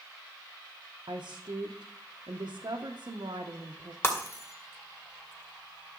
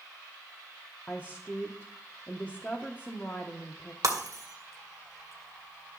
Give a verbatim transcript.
I stooped and discovered some writing in pictures.